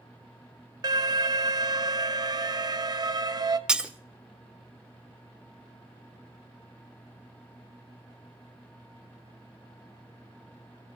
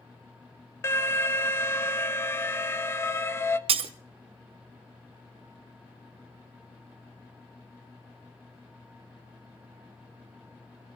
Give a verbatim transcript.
(no speech)